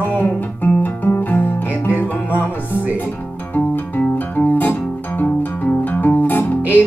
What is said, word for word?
And then my mama said,